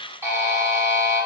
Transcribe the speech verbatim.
(no speech)